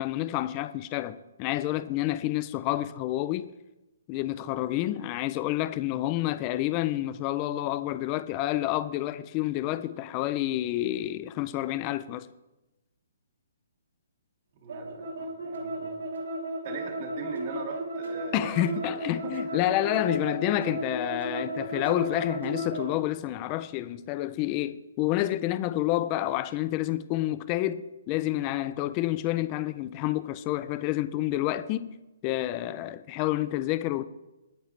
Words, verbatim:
لما نطلع مش عارف نشتغل. انا عايز اقول لك ان انا في ناس صحابي في هواوي اللي متخرجين، انا عايز اقول لك ان هم تقريبا ما شاء الله الله اكبر دلوقتي اقل قبض الواحد فيهم دلوقتي بتاع حوالي خمسة وأربعين ألف مثلا. انت ليه هتندمني ان انا رحت؟ لا لا لا مش بندمك، انت انت في الاول وفي الاخر احنا لسه طلاب ولسه ما نعرفش المستقبل فيه ايه. وبمناسبه ان احنا طلاب بقى، وعشان انت لازم تكون مجتهد، لازم إن انت قلت لي من شويه ان انت عندك امتحان بكره الصبح، فانت لازم تقوم دلوقتي تحاول ان انت تذاكر